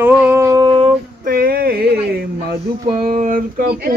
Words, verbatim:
ते मधुपर कपूर